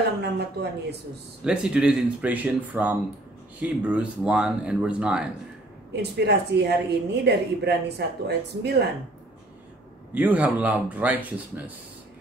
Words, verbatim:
Dalam nama Tuhan Yesus. Let's see today's inspiration from Hebrews one and verse nine. Inspirasi hari ini dari Ibrani satu ayat sembilan. You have loved righteousness